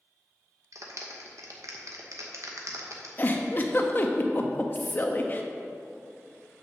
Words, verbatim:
I know, silly.